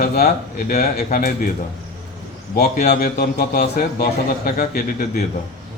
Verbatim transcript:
হাজার এটা এখানে দিয়ে দাও। বকেয়া বেতন কত আছে? দশ হাজার টাকা ক্রেডিটে দিয়ে দাও।